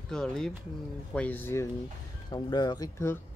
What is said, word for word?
clip quay riêng xong đo kích thước